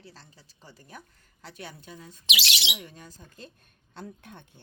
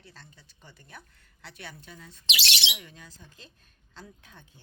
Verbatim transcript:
남겼거든요. 아주 얌전한 수컷이고요. 이 녀석이 암탉이에요.